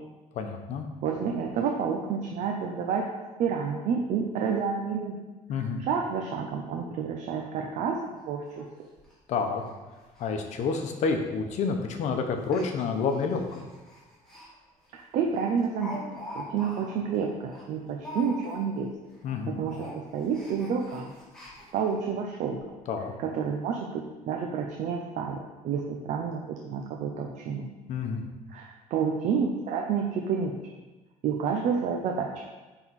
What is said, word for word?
Понятно. После этого паук начинает издавать спиральный и радиальный ритм. Мгм. Шаг за шагом он превращает каркас в сборщицу. Так. А из чего состоит паутина? Почему она такая прочная, а главное легкая? Ты правильно заметил, паутина очень крепкая и почти ничего не весит, Мгм. потому что состоит из белка, паучьего шелка, Так. который может быть даже прочнее стали, если сравнивать одинаковую толщину. Мгм. В паутине есть разные типы нитей, и у каждой своя задача.